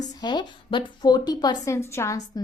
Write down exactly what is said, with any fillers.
है but forty percent chance